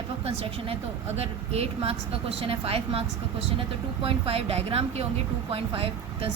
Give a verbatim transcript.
type of construction है, तो अगर एट मार्क्स का क्वेश्चन है, फाइव मार्क्स का क्वेश्चन है, तो टू पॉइंट फाइव डायग्राम के होंगे, टू पॉइंट फाइव